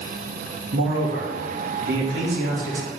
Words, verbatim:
Moreover, the ecclesiastics